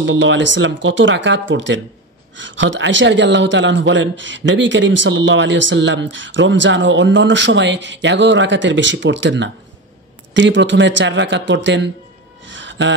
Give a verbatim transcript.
সাল্লাল্লাহু আলাইহি ওয়াসাল্লাম কত রাকাত পড়তেন। হযরত আয়েশা রাদিয়াল্লাহু তাআলা আনহা বলেন, নবী করিম সাল্লাল্লাহু আলাইহি ওয়াসাল্লাম রমজান ও অন্যান্য সময়ে এগারো রাকাতের বেশি পড়তেন না। তিনি প্রথমে চার রাকাত পড়তেন,